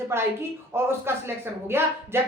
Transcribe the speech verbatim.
पढ़ाई की और उसका सिलेक्शन हो गया। जब